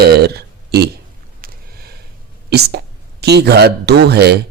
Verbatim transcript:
ए। इसकी घात दो है